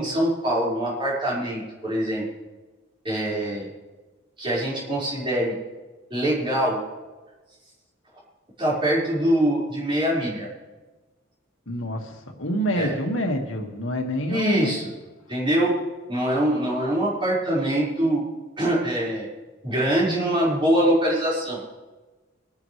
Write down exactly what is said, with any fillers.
em São Paulo, um apartamento, por exemplo, é, que a gente considere legal, tá perto do, de meia milha. Nossa, um médio, é. um médio, não é nem... Isso, entendeu? Não é um, não é um apartamento é, grande numa boa localização.